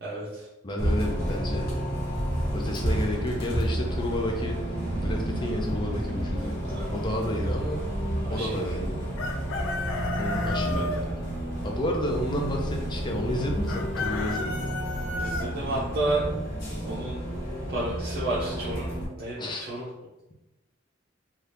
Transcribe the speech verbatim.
Evet. Ben öyle bence. Ötesine gerek yok. Ya da işte Truva'daki Brad Pitt'in yazımlardaki düşünüyorum. O daha da iyi ama o da da iyi. Aşırı. Ha bu arada ondan bahsetmişken onu izledin mi sen? Truva'yı izledin mi? İzledim, hatta onun parodisi var. Çorum. Neydi? Çorum.